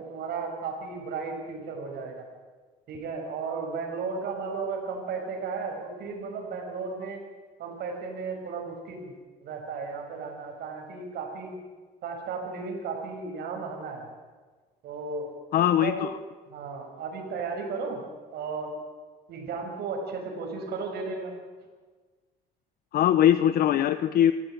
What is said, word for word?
तुम्हारा काफ़ी bright future हो जाएगा, ठीक है। और बेंगलोर का मान लो अगर कम पैसे का है तो फिर मतलब बेंगलोर में कम पैसे में थोड़ा मुश्किल रहता है यहाँ पे रहना, कारण कि काफ़ी कास्ट ऑफ लिविंग काफ़ी यहाँ महंगा है। तो हाँ वही तो। हाँ अभी तैयारी करो और एग्जाम को अच्छे से कोशिश करो देने का। हाँ वही सोच रहा हूँ यार, क्योंकि